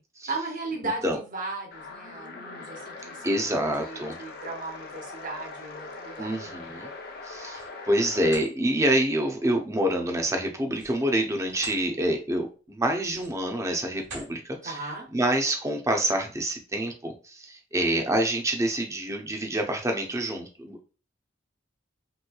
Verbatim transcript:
É uma realidade de Então vários, né, alunos, assim, que saíram exato. dali para uma universidade em outro lugar, né. Uhum. Pois é. E aí eu eu morando nessa república, eu morei durante, eh, eu mais de um ano nessa república, Tá. mas com o passar desse tempo, eh, a gente decidiu dividir apartamento junto.